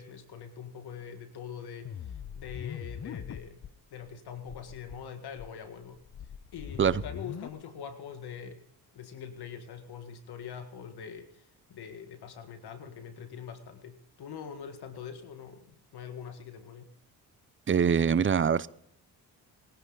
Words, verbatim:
me desconecto un poco de, de todo, de, de, de, de, de lo que está un poco así de moda y tal, y luego ya vuelvo. Y claro. También me gusta mucho jugar juegos de, de single player, ¿sabes? Juegos de historia, juegos de, de, de pasarme tal, porque me entretienen bastante. ¿Tú no, no eres tanto de eso? ¿No, no hay alguna así que te mole? Eh, mira, a ver,